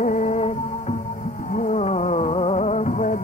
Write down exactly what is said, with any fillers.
हो